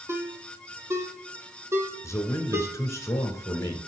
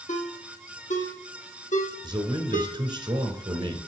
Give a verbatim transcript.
The wind is too strong for me.